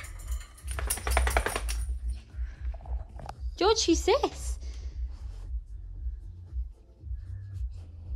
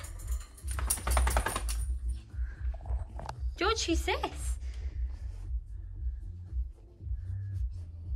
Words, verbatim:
George, who's this?